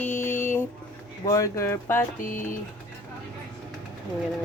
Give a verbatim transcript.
Burger patty.